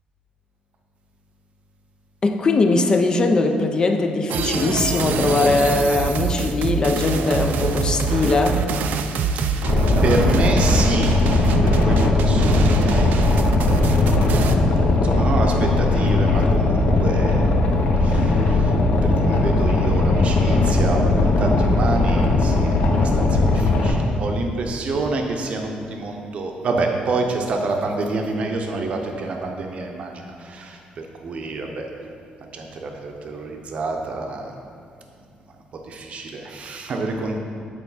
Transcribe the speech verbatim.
E quindi mi stavi dicendo che praticamente è difficilissimo trovare amici lì, la gente è un po' ostile? Per me sì, per quello che sono. Insomma, non ho aspettative, ma comunque, per come vedo io, l'amicizia, i contatti umani, sì, è abbastanza difficile. Ho l'impressione che siano tutti molto... Vabbè, poi c'è stata la pandemia di me, io sono arrivato in piena pandemia, immagino, per cui, vabbè, la gente era terrorizzata, è un po' difficile avere con